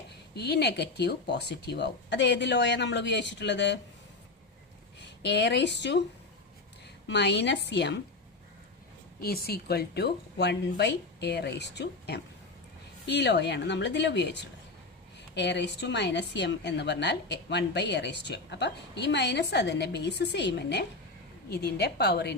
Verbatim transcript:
ഈ negative positive ആവും. അത് ഏത് ലോയാണ് നമ്മൾ ഉപയോഗിച്ചിട്ടുള്ളത്? A raise to minus M is equal to one by A raise to M. ഈ ലോയാണ് നമ്മൾ ഇതിൽ ഉപയോഗിച്ചിട്ടുള്ളത്. A raise to minus M എന്ന് പറഞ്ഞാൽ one by A raise to M. അപ്പം ഈ മൈനസ് അതിൻ്റെ ബേസ് സെയിം തന്നെ ഇതിൻ്റെ പവറിന്